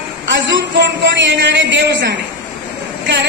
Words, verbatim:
अजून कोण कोण येणार आहे देव जाणे. कारण